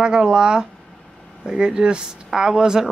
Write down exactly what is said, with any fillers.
I'm not gonna lie, like it just, I wasn't